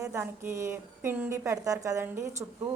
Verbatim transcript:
దానికి పిండి పెడతారు కదండి చుట్టూ